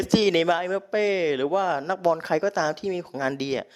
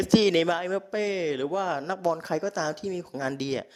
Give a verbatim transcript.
ซี่ เนย์มาร์ เอ็ม บัปเป้ หรือว่านักบอลใครก็ตามที่มีผลงานดีอะ